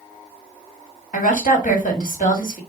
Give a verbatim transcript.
I rushed out barefoot and dispelled his fear.